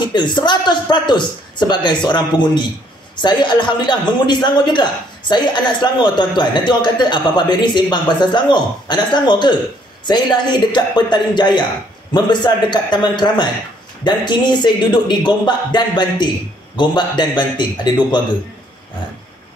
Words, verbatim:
kita seratus peratus sebagai seorang pengundi. Saya Alhamdulillah mengundi Selangor juga. Saya anak Selangor, tuan-tuan. Nanti orang kata, apa-apa Berry sembang pasal Selangor. Anak Selangor ke? Saya lahir dekat Petaling Jaya, membesar dekat Taman Keramat, dan kini saya duduk di Gombak dan Banting. Gombak dan Banting, ada dua keluarga. Ha.